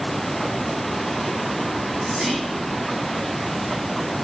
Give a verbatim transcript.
C.